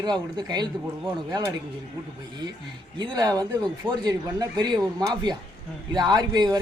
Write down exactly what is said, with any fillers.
ரூபா கொடுத்து கையெழுத்து போடுவோம் உனக்கு வேலை அடிக்கும் சொல்லி கூப்பிட்டு போய் இதில் வந்து ஃபோர்ஜரி பண்ண பெரிய ஒரு மாஃபியா இது ஆர்பிஐ வரை